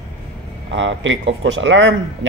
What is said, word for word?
uh, click of course alarm.